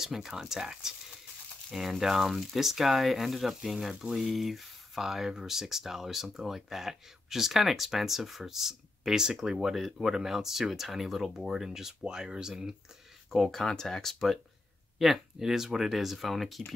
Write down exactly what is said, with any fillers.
replacement contact. And um, this guy ended up being, I believe, five or six dollars, something like that, which is kind of expensive for basically what it what amounts to a tiny little board and just wires and gold contacts. But yeah, it is what it is. If I want to keep